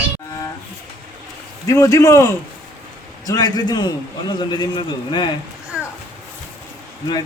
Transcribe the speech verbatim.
দিমু দিমু জোনাইতে দিমু অন্য জনরে দিম না তো না হ্যাঁ জোনাই